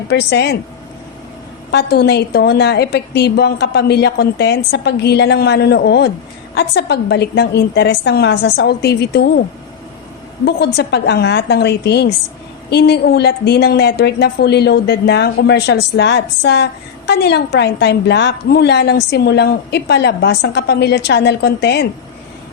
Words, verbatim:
percent. Patunay ito na epektibo ang kapamilya content sa paghila ng manonood at sa pagbalik ng interes ng masa sa All T V two. Bukod sa pag-angat ng ratings, iniulat din ng network na fully loaded na ang commercial slot sa kanilang primetime block mula nang simulang ipalabas ang Kapamilya Channel content.